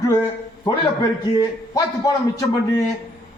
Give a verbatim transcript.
தொழிலை பெருக்கி பத்து பணம் மிச்சம் பண்ணி